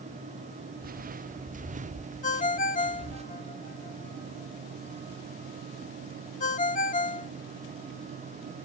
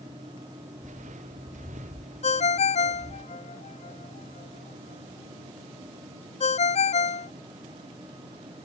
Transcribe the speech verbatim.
(no speech)